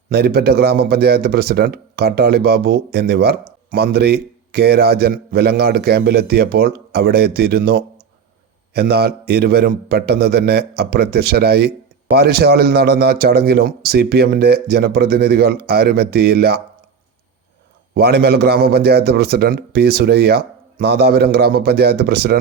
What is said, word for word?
നരിപ്പറ്റ ഗ്രാമപഞ്ചായത്ത് പ്രസിഡന്റ് കാട്ടാളി ബാബു എന്നിവർ മന്ത്രി കെ രാജൻ വെലങ്ങാട് ക്യാമ്പിലെത്തിയപ്പോൾ അവിടെ എത്തിയിരുന്നു. എന്നാൽ ഇരുവരും പെട്ടെന്ന് തന്നെ അപ്രത്യക്ഷരായി. പാരിഷ് ഹാളിൽ നടന്ന ചടങ്ങിലും സി പി എമ്മിൻ്റെ ജനപ്രതിനിധികൾ ആരുമെത്തിയില്ല. വാണിമേൽ ഗ്രാമപഞ്ചായത്ത് പ്രസിഡന്റ് പി സുരയ്യ, നാദാപുരം ഗ്രാമപഞ്ചായത്ത് പ്രസിഡന്റ്